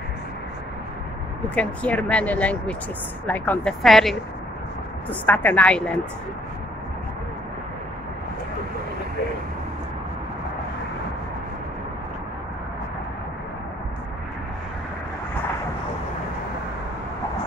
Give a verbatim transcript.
You can hear many languages, like on the ferry to Staten Island.